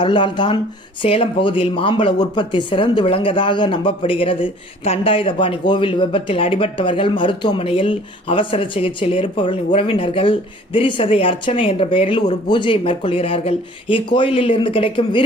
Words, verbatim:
அருளால் தான் சேலம் பகுதியில் மாம்பழ உற்பத்தி சிறந்து விளங்கதாக நம்பப்படுகிறது. தண்டாயுதபாணி கோவில் விபத்தில் அடிபட்டவர்கள், மருத்துவமனையில் அவசர சிகிச்சையில் இருப்பவர்களின் உறவினர்கள் திரிசதை அர்ச்சனை என்ற பெயரில் ஒரு பூஜையை மேற்கொள்கிறார்கள். இக்கோயிலில் இருந்து கிடைக்கும்